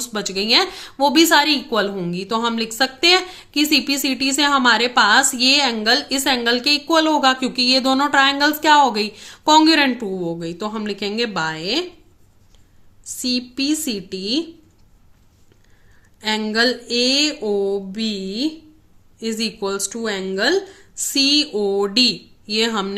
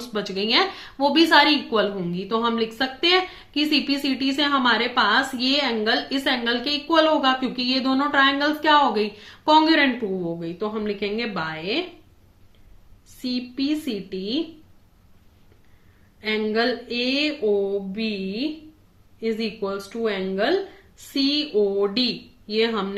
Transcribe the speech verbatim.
बच गई हैं वो भी सारी इक्वल होंगी। तो हम लिख सकते हैं कि सीपीसीटी से हमारे पास ये एंगल इस एंगल के इक्वल होगा, क्योंकि ये दोनों ट्रायंगल्स क्या हो गई, कॉन्ग्रुएंट प्रूव हो गई। तो हम लिखेंगे bye CPCT angle A O B is equals to angle C O D. ये हमने